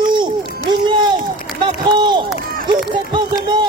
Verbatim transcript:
Nous, Nunez, Macron, toute cette bande de merde.